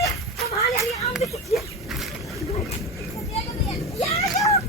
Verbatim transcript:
Kom, haal je aan de kistje. Ja, ja.